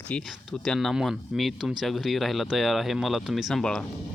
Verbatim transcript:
की तू त्यांना म्हण, मी तुमच्या घरी राहायला तयार आहे, मला तुम्ही सांभाळा.